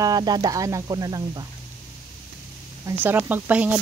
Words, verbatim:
dadaanan ko na lang ba. Ang sarap magpahinga